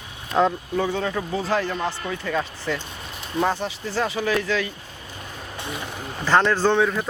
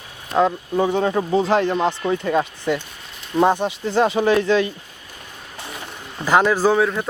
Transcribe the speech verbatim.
আর লোকজন একটু বোঝায় যে মাছ কই থেকে আসছে। মাছ আসতেছে আসলে এই যে ধানের জমির ভেতর